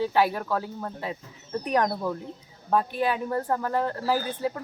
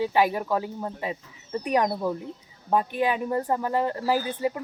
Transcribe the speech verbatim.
Tiger calling म्हणतायत तर ती अनुभवली. बाकी ॲनिमल्स आम्हाला नाही दिसले पण